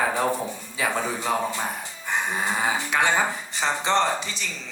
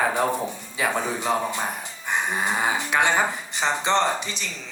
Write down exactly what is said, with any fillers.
แล้วผมอยากมาดูอีกรอบมากๆครับอ่าการอะไรครับครับก็ที่จริง